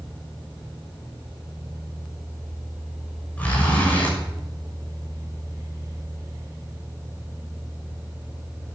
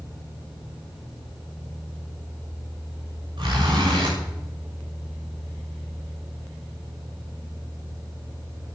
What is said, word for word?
(no speech)